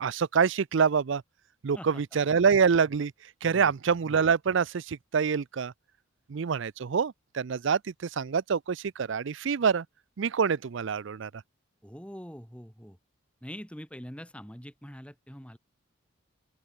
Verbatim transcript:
असं काय शिकला बाबा? लोकं विचारायला यायला लागली, की "अरे, हो. आमच्या मुलाला पण असं शिकता येईल का?" मी म्हणायचो, "हो, त्यांना जा तिथे सांगा, चौकशी करा आणि फी भरा. मी कोण आहे तुम्हाला अडवणारा?" हो, हो, हो. नाही तुम्ही पहिल्यांदा सामाजिक म्हणालात तेव्हा मला